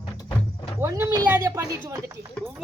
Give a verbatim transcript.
ஒண்ணும் இல்லாத பண்ணிட்டு வந்துட்டீங்க.